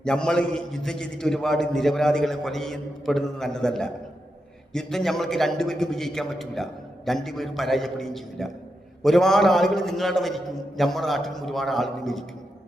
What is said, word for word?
നമ്മൾ ഈ യുദ്ധം ചെയ്തിട്ട് ഒരുപാട് നിരപരാധികളെ കൊല ചെയ്യപ്പെടുന്നത് നല്ലതല്ല. യുദ്ധം നമ്മൾക്ക് രണ്ടുപേർക്കും വിജയിക്കാൻ പറ്റില്ല, രണ്ടുപേരും പരാജയപ്പെടുകയും ചെയ്യില്ല. ഒരുപാട് ആളുകൾ നിങ്ങളുടെ മരിക്കും, നമ്മുടെ നാട്ടിലും ഒരുപാട് ആളുകൾ മരിക്കും.